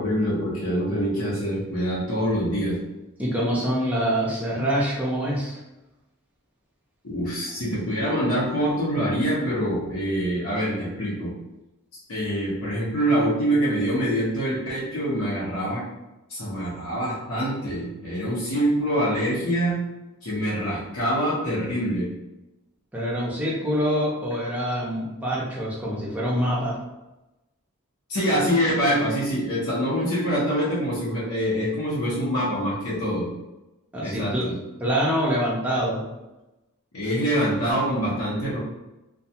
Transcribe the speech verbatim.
horrible porque ya no tenía qué hacer, pues era todos los días. ¿Y cómo son las rash? ¿Cómo es? Uf, si te pudiera mandar fotos lo haría, pero eh, a ver, te explico. Eh, por ejemplo, la última que me dio, me dio en todo el pecho y me agarraba, o sea, me agarraba bastante. Era un círculo de alergia que me rascaba terrible. ¿Pero era un círculo o eran parchos como si fuera un mapa? Sí, así, epa, epa, sí, sí, exa- no es un círculo exactamente como si fue- eh, es como si fuese un mapa más que todo. Así, pl- Exacto. plano o levantado. Es levantado con bastante,